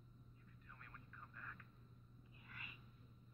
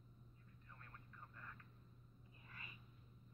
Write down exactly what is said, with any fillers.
Tell me when you come back.